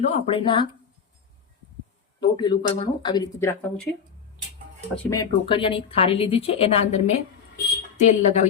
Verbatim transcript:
આપણે ના બહુ ઢીલું કરવાનું, આવી રીતે જ રાખવાનું છે. પછી મેં ઢોકળિયાની એક થાળી લીધી છે, એના અંદર મેં તેલ લગાવી